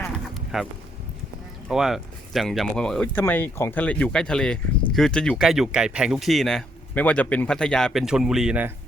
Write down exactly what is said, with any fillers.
ครับเพราะว่าอย่างอย่างบางคนบอกเอ้ยทำไมของทะเลอยู่ใกล้ทะเลคือจะอยู่ใกล้อยู่ไกลแพงทุกที่นะไม่ว่าจะเป็นพัทยาเป็นชลบุรีนะ